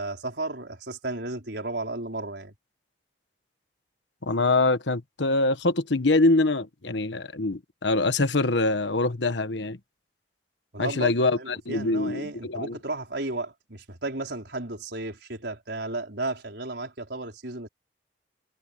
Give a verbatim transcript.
سفر احساس تاني، لازم تجربه على الاقل مره يعني. وانا كانت آه، خطتي الجايه دي ان انا يعني آه، اسافر آه، واروح دهب يعني، ودهب اعيش برضه الاجواء بقى حلو اللي فيها ان هو بي- ايه، انت بيقولوا عليها. ممكن تروحها في اي وقت، مش محتاج مثلا تحدد صيف شتاء بتاع، لا دهب شغاله معاك يعتبر السيزون